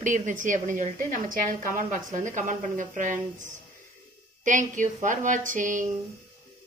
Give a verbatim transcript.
எப்படி இருந்துச்சு அப்படின்னு சொல்லிட்டு நம்ம சேனல் கமெண்ட் பாக்ஸ்ல வந்து கமெண்ட் பண்ணுங்க friends. Thank you for watching.